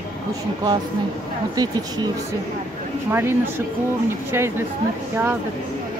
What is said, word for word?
Очень классный. Вот эти чипсы. Малина, шиповник, чай из лесных ягод.